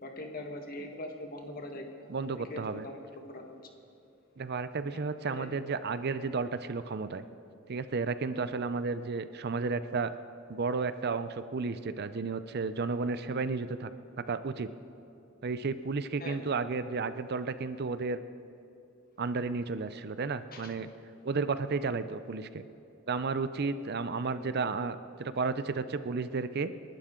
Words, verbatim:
বা টেন্ডারবাজি এগুলো আসলে বন্ধ করা যায় কিনা, বন্ধ করতে এক্ষেত্রে হবে। পরামর্শ করা হচ্ছে। দেখো আরেকটা বিষয় হচ্ছে আমাদের যে আগের যে দলটা ছিল ক্ষমতায়, ঠিক আছে, এরা কিন্তু আসলে আমাদের যে সমাজের একটা বড় একটা অংশ পুলিশ, যেটা যিনি হচ্ছে জনগণের সেবায় নিয়োজিত থাক- থাকা উচিত। এই সেই পুলিশকে হ্যাঁ কিন্তু আগের যে আগের দলটা কিন্তু ওদের আন্ডারে নিয়ে চলে আসছিল, তাই না? মানে ওদের কথাতেই চালাইতো পুলিশকে। তো আমার উচিত আম- আমার যেটা আহ, যেটা করা উচিত সেটা হচ্ছে পুলিশদেরকে